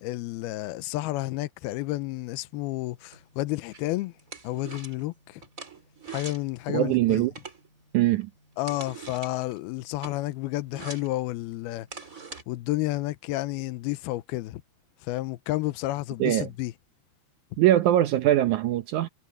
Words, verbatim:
ال- الصحراء هناك تقريبا اسمه وادي الحيتان او وادي الملوك، حاجة من حاجة من وادي الاتنين. الملوك. امم. اه، فالصحراء هناك بجد حلوة، وال... والدنيا هناك يعني نظيفة وكده، فاهم؟ والكامب بصراحة تتبسط دي بيه. دي يعتبر سفاري يا محمود، صح؟